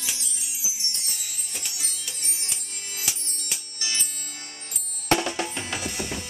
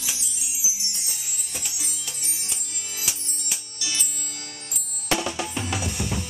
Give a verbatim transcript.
(no speech)